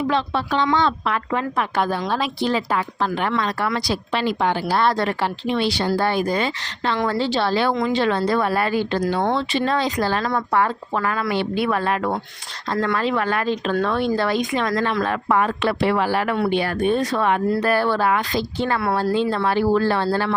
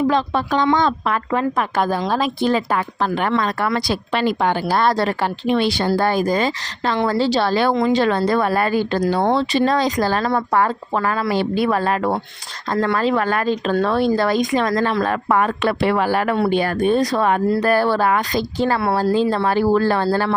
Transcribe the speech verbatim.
Block பார்க்கலாமா? Part one பார்க்காதவங்க நான் கீழே டேக் பண்ணுறேன், மறக்காமல் செக் பண்ணி பாருங்கள். அதோட கண்டினியூவேஷன் தான் இது. நாங்கள் வந்து ஜாலியாக ஊஞ்சல் வந்து விளையாடிட்டு இருந்தோம். சின்ன வயசுலலாம் நம்ம பார்க் போனால் நம்ம எப்படி விளையாடுவோம் அந்த மாதிரி விளையாடிட்டு இருந்தோம். இந்த வயசில் வந்து நம்மளால் பார்க்கில் போய் விளையாட முடியாது. ஸோ அந்த ஒரு ஆசைக்கு நம்ம வந்து இந்த மாதிரி ஊரில் வந்து நம்ம